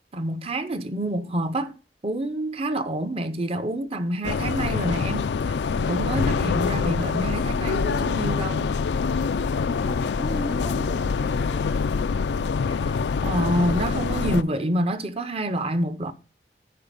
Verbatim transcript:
Tầm một tháng là chị mua một hộp á, uống khá là ổn. Mẹ chị đã uống tầm hai tháng nay rồi nè em, cũng mới phát hiện ra bị bệnh hai tháng nay uống chắc nhiều lắm. Ờ, nó không có nhiều vị mà nó chỉ có hai loại, một loại